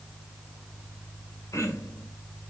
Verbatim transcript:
(no speech)